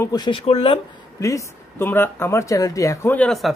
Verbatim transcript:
অঙ্ক শেষ করলাম। প্লিজ তোমরা আমার চ্যানেলটি এখনও যারা